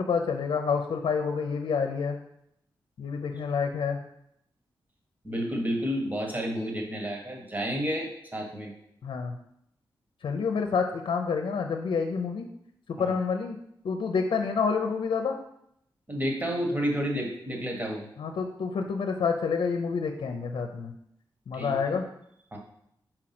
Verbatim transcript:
पता चलेगा। हाउसफुल फाइव हो गई, ये भी आ रही है, ये भी देखने लायक है। बिल्कुल बिल्कुल, बहुत सारी मूवी देखने लायक है, जाएंगे साथ में। हाँ चलियो मेरे साथ, एक काम करेंगे ना, जब भी आएगी मूवी हाँ, सुपरमैन वाली, तो तू देखता नहीं है ना हॉलीवुड मूवी ज्यादा। देखता हूँ, थोड़ी थोड़ी देख देख लेता हूँ। हाँ तो तू फिर तू मेरे साथ चलेगा, ये मूवी देख के आएंगे साथ में, मजा ठीक। आएगा। हाँ।